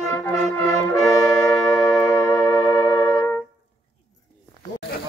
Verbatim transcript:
(no speech)